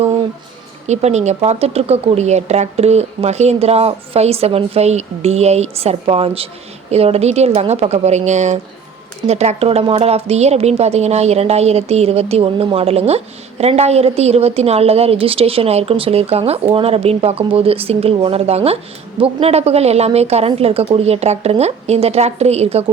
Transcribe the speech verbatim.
இப்போ நீங்கள் பார்த்துட்ருக்கக்கூடிய tractor Mahindra five seven five DI sarpanch. இதோட டீட்டெயில் தாங்க பார்க்க போகிறீங்க. இந்த டிராக்டரோட மாடல் ஆஃப் தி இயர் அப்படின்னு பார்த்தீங்கன்னா இரண்டாயிரத்தி இருபத்தி ஒன்று மாடலுங்க. ரெண்டாயிரத்தி இருபத்தி நாலில் தான் ரெஜிஸ்ட்ரேஷன் ஆயிருக்குன்னு சொல்லியிருக்காங்க. ஓனர் அப்படின்னு பார்க்கும்போது சிங்கிள் ஓனர் தாங்க. புக் நடப்புகள் எல்லாமே கரண்ட்டில் இருக்கக்கூடிய டிராக்டருங்க. இந்த டிராக்டர் இருக்கக்கூடிய